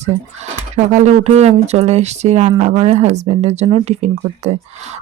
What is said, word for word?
সকালে উঠেই আমি চলে এসেছি রান্নাঘরে হাজবেন্ডের জন্য টিফিন করতে।